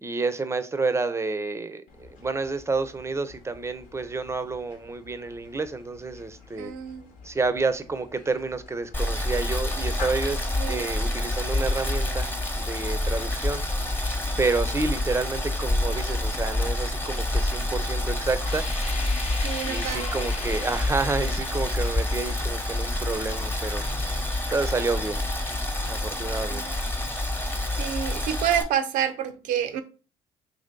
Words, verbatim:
Y ese maestro era de bueno, es de Estados Unidos y también, pues, yo no hablo muy bien el inglés, entonces, este, Mm. sí había así como que términos que desconocía yo, y estaba yo, eh, utilizando una herramienta de traducción, pero sí, literalmente, como dices, o sea, no es así como que cien por ciento exacta, Sí, no y sí como sabía. que ajá, y sí como que me metí ahí como que en un problema, pero todo salió bien, afortunadamente. Sí, sí puede pasar porque, mm